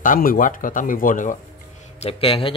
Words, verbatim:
tám mươi oát, có tám mươi vôn này các bạn. Đẹp keng hết nhé.